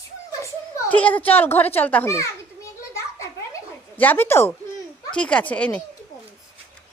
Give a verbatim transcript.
ঠিক আছে চল ঘরে চল তাহলে। যাবি তো? ঠিক আছে এনে